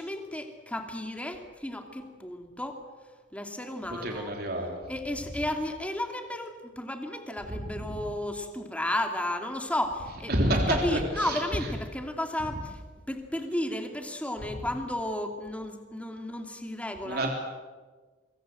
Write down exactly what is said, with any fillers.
semplicemente capire fino a che punto l'essere umano potevano arrivare e, e, e, e l'avrebbero probabilmente l'avrebbero stuprata, non lo so, e, per capire, no veramente, perché è una cosa per, per dire, le persone quando non, non, non si regolano